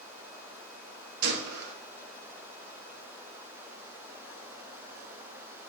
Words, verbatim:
(no speech)